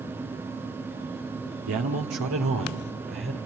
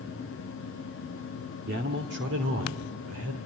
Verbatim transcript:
The animal trotted on, ahead